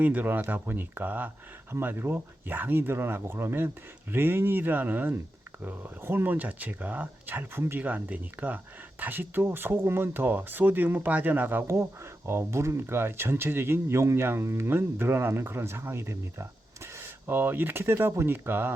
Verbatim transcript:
양이 늘어나다 보니까 한마디로 양이 늘어나고 그러면 렌이라는 그 호르몬 자체가 잘 분비가 안 되니까 다시 또 소금은 더 소디움은 빠져나가고 어, 물은 그러니까 전체적인 용량은 늘어나는 그런 상황이 됩니다. 어, 이렇게 되다 보니까